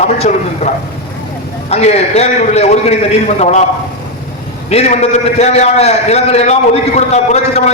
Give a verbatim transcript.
தமிழ்ச்செல்வன் இருக்கிறார். அங்கே பேரையூரிலே ஒருங்கிணைந்த நீதிமன்ற வளாகம், நீதிமன்றத்திற்கு தேவையான நிலங்களை எல்லாம் ஒதுக்கி கொடுத்தார் புரட்சி தமிழர்